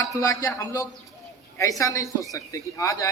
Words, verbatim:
हुआ क्या हम लोग ऐसा नहीं सोच सकते कि आज